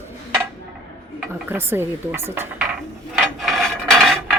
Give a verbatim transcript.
красиві досить.